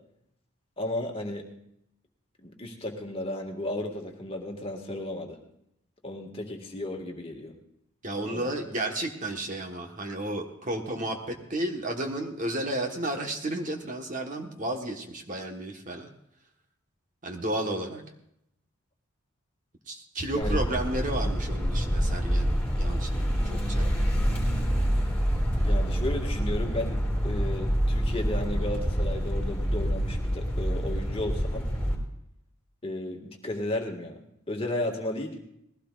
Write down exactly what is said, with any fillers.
Ama hani üst takımlara, hani bu Avrupa takımlarına transfer olamadı. Onun tek eksiği o gibi geliyor. Ya onda gerçekten şey ama hani o kolpa muhabbet değil, adamın özel hayatını araştırınca transferden vazgeçmiş Bayern Münih falan. Hani doğal olarak. Kilo Yani problemleri varmış onun dışında Sergen. Yanlış çokça. yani şöyle düşünüyorum ben, e, Türkiye'de hani Galatasaray'da orada burada oynamış bir ta- e, oyuncu olsam e, dikkat ederdim ya. Özel hayatıma değil,